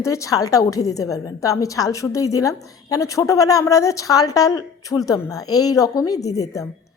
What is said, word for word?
তুই ছালটা উঠে দিতে পারবেন। তো আমি ছাল শুদ্ধই দিলাম, কেন ছোটোবেলায় আমাদের ছাল টাল ছুলতাম না, এই রকমই দিয়ে দিতাম।